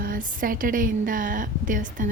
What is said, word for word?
ಸ್ಯಾಟರ್ಡೇಯಿಂದ ದೇವಸ್ಥಾನ